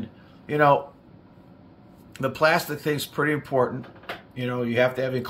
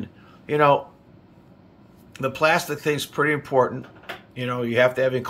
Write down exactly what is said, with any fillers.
You know, the plastic thing's pretty important. You know, you have to have